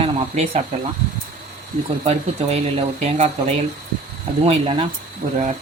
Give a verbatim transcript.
நம்ம அப்படியே சாப்பிடலாம். இதுக்கு ஒரு பருப்பு துவையல் இல்லை ஒரு தேங்காய் துவையல் அதுவும் இல்லைன்னா ஒரு